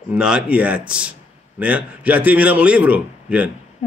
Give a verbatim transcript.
Not yet. Né? Já terminamos o livro, Jane?